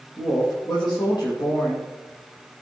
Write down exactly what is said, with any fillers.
Wolfe was a soldier born